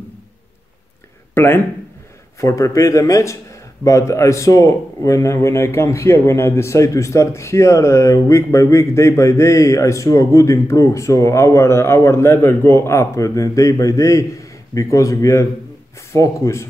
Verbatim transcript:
plan for prepare the match. But I saw when I, when I come here, when I decide to start here, uh, week by week, day by day, I saw a good improve. So our our level go up uh, day by day, because we have focus